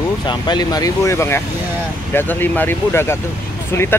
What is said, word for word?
Sampai lima ribu ya Bang ya? Iya. Di atas lima ribu udah agak kesulitan